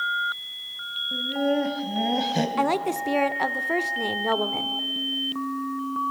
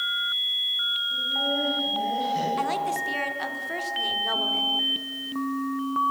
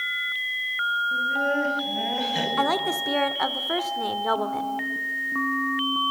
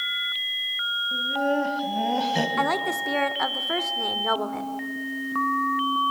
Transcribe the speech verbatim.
I like the spirit of the first-name nobleman.